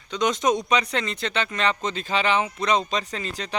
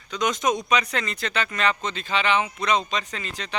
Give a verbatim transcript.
तो दोस्तों ऊपर से नीचे तक मैं आपको दिखा रहा हूँ, पूरा ऊपर से नीचे तक